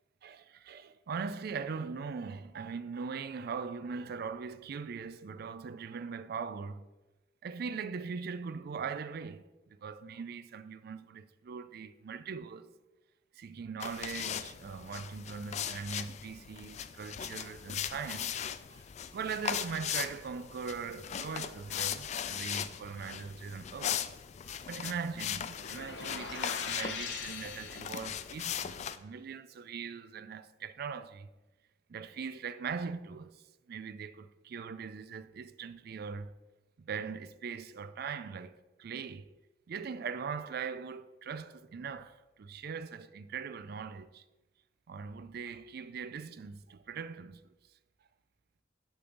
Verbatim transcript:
Honestly, I don't know. I mean, knowing how humans are always curious but also driven by power, I feel like the future could go either way because maybe some humans would explore the multiverse, seeking knowledge, uh, wanting to understand new species, cultures, and science, while others might try to conquer Earth as well and leave colonizers days on Earth. But imagine, imagine meeting a civilization that has evolved peacefully for millions of years and has technology that feels like magic to us. Maybe they could cure diseases instantly or bend space or time like clay. Do you think advanced life would trust us enough to share such incredible knowledge? Or would they keep their distance to protect themselves?